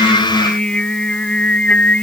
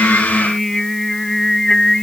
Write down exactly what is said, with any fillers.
(no speech)